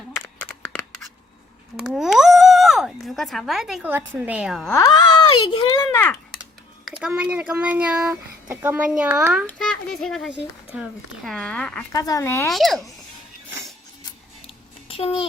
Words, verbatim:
오! 누가 잡아야 될 것 같은데요. 어, 이게 흐른다. 잠깐만요, 잠깐만요, 잠깐만요. 자, 이제 제가 다시 잡아볼게요. 자, 아까 전에 슈! 큐니